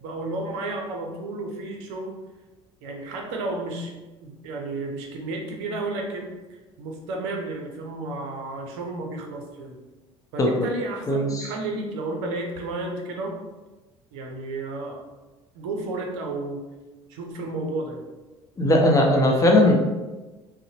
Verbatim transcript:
بقول لهم معايا على طول وفي شغل. يعني حتى لو مش يعني مش كميات كبيرة أوي، لكن مستمر يعني فاهم، شغل ما بيخلصش يعني. فدي طب بالتالي أحسن كويس. حل ليك لو أنت لقيت كلاينت كده. يعني جو فور إت، أو شوف في الموضوع ده. لا انا انا فعلا